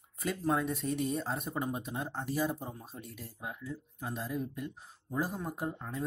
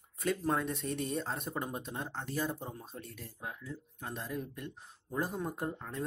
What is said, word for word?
Philip மறைந்த செய்தியை அரச குடும்பத்தினர் அதிகாரப்பூர்வமாக வெளியிட்டிருக்கிறார்கள். அந்த அறிவிப்பில் உலக மக்கள் அனைவரும்